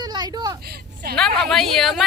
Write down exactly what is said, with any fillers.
อะไรด้วยน้ำเอามาเยอะมาก